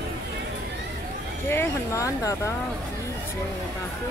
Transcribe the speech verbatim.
जय हनुमान दादा की जय।